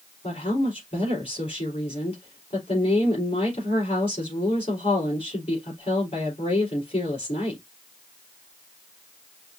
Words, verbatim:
But how much better, so she reasoned, that the name and might of her house as rulers of Holland should be upheld by a brave and fearless knight.